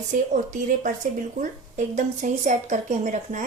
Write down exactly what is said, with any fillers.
से और तीरे पर से बिल्कुल एकदम सही सेट करके हमें रखना है।